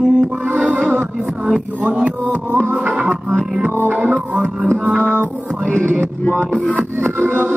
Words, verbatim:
ที่ใส่อ่อนโยนมาให้น้องนอนเท้าไปไหว